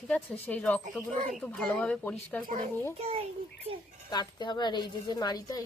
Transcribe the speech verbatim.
ঠিক আছে, সেই রক্তগুলো কিন্তু ভালোভাবে পরিষ্কার করে নিয়ে কাটতে হবে। আর এই যে যে নাড়িটা